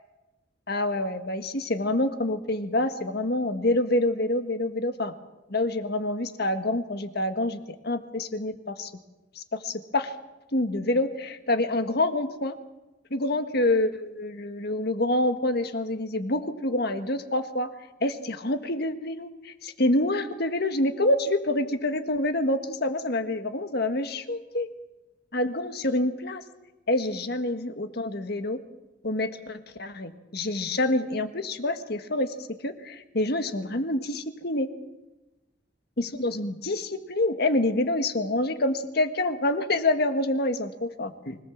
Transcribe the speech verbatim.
Ah ouais, ouais, bah, ici, c'est vraiment comme aux Pays-Bas, c'est vraiment vélo, vélo, vélo, vélo, vélo. Enfin, là où j'ai vraiment vu, c'était à Gand. Quand j'étais à Gand, j'étais impressionnée par ce, par ce parking de vélos. Tu avais un grand rond-point, plus grand que le, le- le grand rond-point des Champs-Élysées, beaucoup plus grand, allez, deux, trois fois. Et c'était rempli de vélos. C'était noir de vélos. Je dis, mais comment tu fais pour récupérer ton vélo dans tout ça? Moi, ça m'avait vraiment, ça m'avait choqué. À Gand, sur une place. Et j'ai jamais vu autant de vélos au mètre carré. J'ai jamais vu. Et en plus, tu vois, ce qui est fort ici, c'est que les gens, ils sont vraiment disciplinés. Ils sont dans une discipline. Eh, mais les vélos, ils sont rangés comme si quelqu'un vraiment les avait rangés. Non, ils sont trop forts.